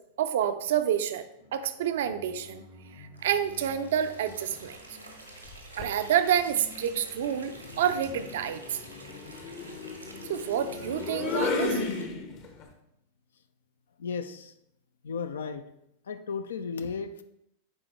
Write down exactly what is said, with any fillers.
of observation, experimentation, and gentle adjustments rather than strict rule or rigid diets. So, what do you think on this? Yes, you are right. I totally relate